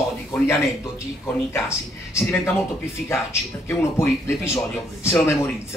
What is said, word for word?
con gli aneddoti, con i casi, si diventa molto più efficaci, perché uno poi l'episodio se lo memorizza.